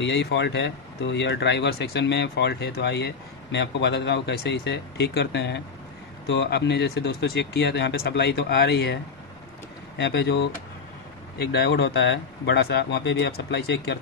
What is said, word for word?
यही फॉल्ट है। तो यह ड्राइवर सेक्शन में फॉल्ट है। तो आइए मैं आपको बता देता हूँ कैसे इसे ठीक करते हैं। तो आपने जैसे दोस्तों चेक किया तो यहाँ पे सप्लाई तो आ रही है, यहाँ पे जो एक डायोड होता है बड़ा सा, वहाँ पे भी आप सप्लाई चेक कर